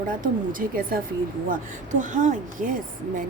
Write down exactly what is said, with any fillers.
थोड़ा तो मुझे कैसा फील हुआ। तो हाँ यस, मैंने